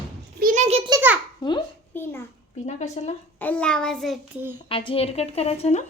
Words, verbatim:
पिना घेतली का? पिना पिना कशाला लावायसाठी? आज हेअर कट करायचं ना.